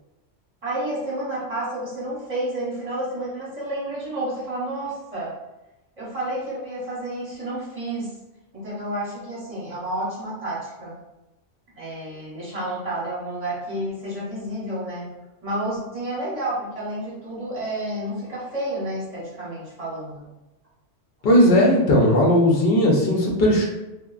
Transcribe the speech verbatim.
Aí a semana passa, você não fez, aí no final da semana você lembra de novo, você fala, nossa, eu falei que eu ia fazer isso e não fiz. Então eu acho que assim, é uma ótima tática. É, deixar anotado em algum lugar que seja visível, né? Uma luzinha é legal, porque além de tudo, é, não fica feio, né, esteticamente falando. Pois é, então, uma lousinha assim super